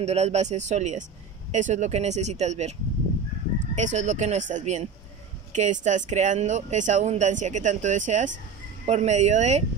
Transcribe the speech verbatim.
las bases sólidas. Eso es lo que necesitas ver. Eso es lo que no estás viendo, que estás creando esa abundancia que tanto deseas por medio de